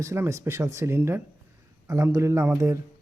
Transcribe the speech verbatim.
ছিলাম special cylinder. আলহামদুলিল্লাহ আমাদের